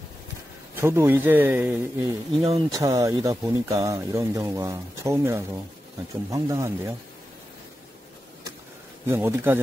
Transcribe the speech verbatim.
저도 이제 이 년 차이다 보니까 이런 경우가 처음이라서 좀 황당한데요. 이건 어디까지